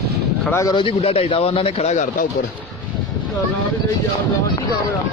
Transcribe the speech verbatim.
ਖੜਾ ਕਰੋ ਜੀ, ਗੁੱਡਾ ਢਾਈਦਾ ਵਾ ਉਹਨਾਂ ਨੇ ਖੜਾ ਕਰਤਾ ਉੱਪਰ।